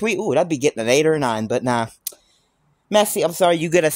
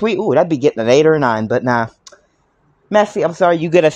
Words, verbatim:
three. Ooh, that'd be getting an eight or a nine, but nah. Messi, I'm sorry, you get a